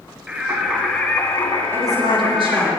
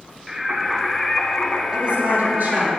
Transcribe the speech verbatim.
It is not a chance.